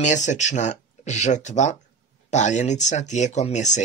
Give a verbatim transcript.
Mjesečna žrtva, paljenica tijekom mjeseci.